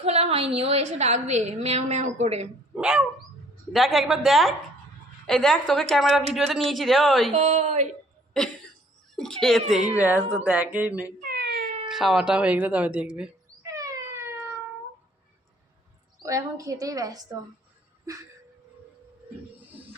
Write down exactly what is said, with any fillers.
খোলা হয়নি, ও এসে ডাকবে ম্যাও ম্যাও করে। ম্যাও দেখ একবার দেখ, এই দেখ তোকে ক্যামেরা ভিডিওতে নিয়েছি রে। ওই খেতেই ব্যস্ত, দেখেই নেই, খাওয়াটা হয়ে গেলে তবে দেখবে। ও এখন খেতেই ব্যস্ত।